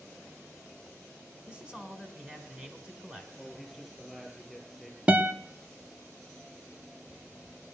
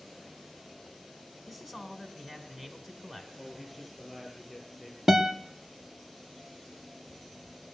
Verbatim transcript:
This is all that we have been able to collect. Oh, he's just alive to get sick.